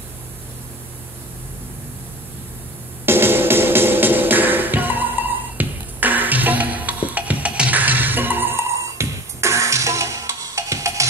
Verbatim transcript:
(no speech)